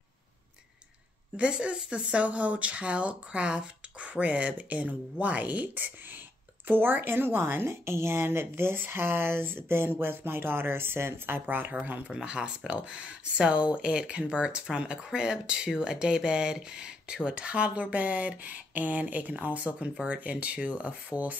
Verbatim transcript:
This is the Soho Childcraft Crib in white, four in one, and this has been with my daughter since I brought her home from the hospital. So it converts from a crib to a day bed to a toddler bed, and it can also convert into a full